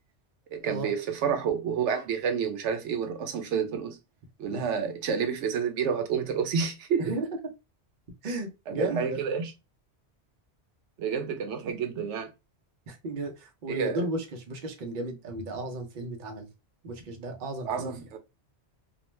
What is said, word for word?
كان بي- اه. في فرحه وهو قاعد بيغني ومش عارف ايه، والرقاصه مش راضيه ترقص، يقول لها اتشقلبي في ازازه بيره وهتقومي ترقصي. حاجه جامد حاجه ده. كده ايش. بجد كان مضحك جدا يعني. جامد. ودور هي بوشكاش، بوشكاش كان جامد قوي، ده اعظم فيلم اتعمل. بوشكاش ده اعظم فيلم اعظم. اتعمل.